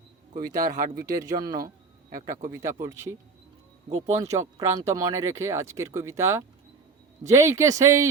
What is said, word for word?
কবিতার হার্টবিটের জন্য একটা কবিতা পড়ছি। গোপন চক্রান্ত মনে রেখে আজকের কবিতা। যেইকে সেই